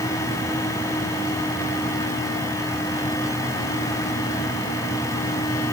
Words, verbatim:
(no speech)